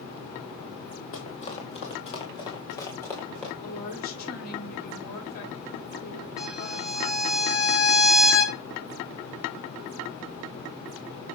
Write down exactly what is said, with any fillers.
large turning may be more effective.